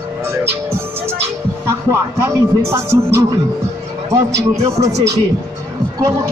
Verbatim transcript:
Valeu. Taquá, camiseta do Brooklyn. Volte no meu proceder. Como